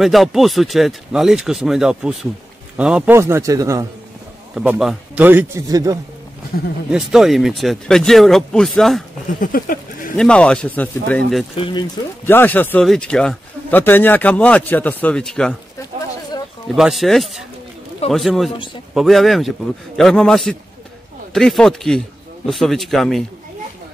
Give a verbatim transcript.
Mi dao pusu, čet. Na ličku su mi dao pusu. A nama pozna, čet, ona. Ta baba. To ići, čet, do. Nie stoi mi, čet. Pet euro pusa. Nie mała šestnaest branded. Ďalšia sovička. Toto je nejaká mladšia, tá sovička. Iba šesť? Môžem mu... Ja viem, že... Ja už mám asi tri fotky so sovičkami.